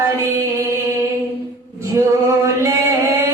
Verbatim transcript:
झूले